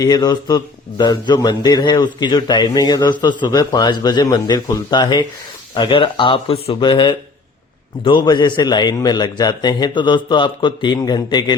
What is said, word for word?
ये दोस्तों जो मंदिर है उसकी जो टाइमिंग है दोस्तों, सुबह पांच बजे मंदिर खुलता है। अगर आप सुबह दो बजे से लाइन में लग जाते हैं तो दोस्तों आपको तीन घंटे के